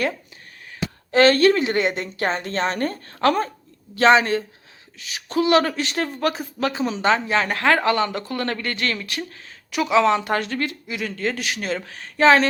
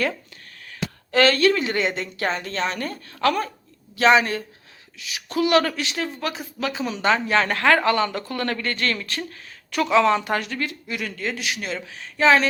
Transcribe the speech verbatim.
E, yirmi liraya denk geldi yani. Ama yani şu kullanım işlevi bakımından yani her alanda kullanabileceğim için çok avantajlı bir ürün diye düşünüyorum. Yani